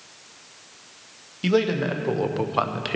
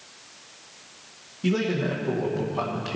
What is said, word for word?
He laid an envelope upon the table.